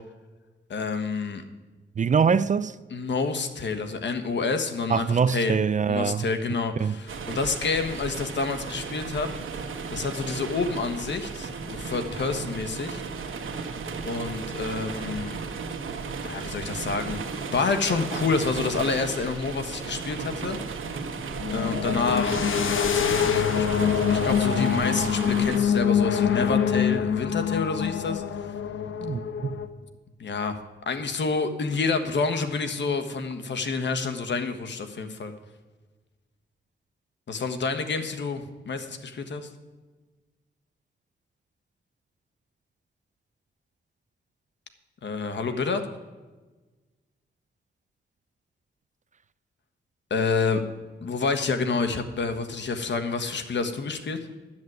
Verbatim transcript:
ähm, Wie genau heißt das? Nose Tale, also N O S und dann Ach, einfach Tail. Nostale, ja, Nose ja. Tale, genau. Okay. Und das Game, als ich das damals gespielt habe, das hat so diese Obenansicht, so Third-Person-mäßig. Und, ähm, wie soll ich das sagen? War halt schon cool, das war so das allererste M M O, was ich gespielt hatte. Ähm, danach, ich glaube, so die meisten Spiele kennst du selber, sowas wie Nevertale, Wintertale oder so hieß das. Ja, eigentlich so in jeder Branche bin ich so von verschiedenen Herstellern so reingerutscht, auf jeden Fall. Was waren so deine Games, die du meistens gespielt hast? Äh, hallo Bitter? Äh, wo war ich? Ja, genau, ich hab, äh, wollte dich ja fragen, was für Spiele hast du gespielt?